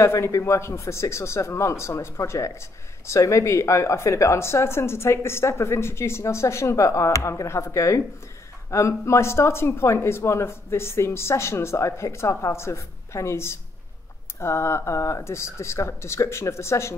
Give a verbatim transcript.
I've only been working for six or seven months on this project, so maybe I, I feel a bit uncertain to take this step of introducing our session, but I, I'm going to have a go. Um, my starting point is one of this theme's sessions that I picked up out of Penny's uh, uh, dis discuss description of the session.